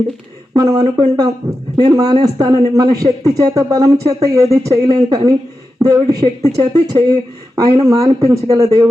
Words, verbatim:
మనం అనుకుంటాం నేను మానేస్తానని. మన శక్తి చేత బలం చేత ఏది చేయలేం, కానీ దేవుడి శక్తి చేత చేయి ఆయన మానిపించగల దేవుడు.